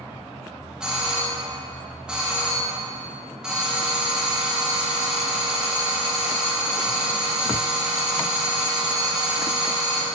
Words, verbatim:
(no speech)